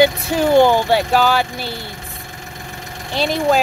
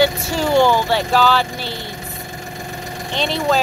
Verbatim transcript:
the tool that God needs anywhere.